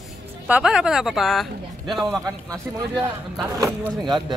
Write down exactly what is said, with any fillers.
Papa apa apa, Papa? Dia nggak mau makan nasi, maunya dia kentaki, mas ini nggak ada.